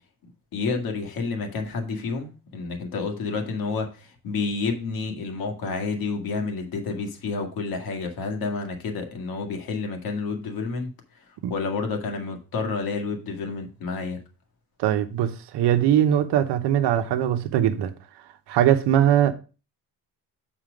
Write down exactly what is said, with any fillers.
يقدر يحل مكان حد فيهم. انك انت قلت دلوقتي ان هو بيبني الموقع عادي وبيعمل الداتابيس فيها وكل حاجة، فهل ده معنى كده ان هو بيحل مكان الويب ديفلوبمنت، ولا برضه كان مضطر الاقي الويب ديفلوبمنت معايا؟ طيب بص، هي دي نقطة هتعتمد على حاجة بسيطة جدا، حاجة اسمها